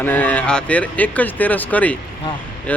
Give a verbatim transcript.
અને આ તેર એક જ તેરસ કરી